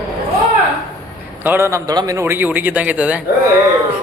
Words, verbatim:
ನೋಡು ನಮ್ಮ ದೊಡ್ಡಮ್ಮ ಇನ್ನೂ ಹುಡುಗಿ ಹುಡುಗಿ ಇದ್ದಂಗೆ ಐತದೆ.